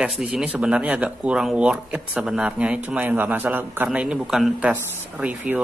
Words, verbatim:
tes di sini sebenarnya agak kurang worth it sebenarnya, cuma ya nggak masalah karena ini bukan tes review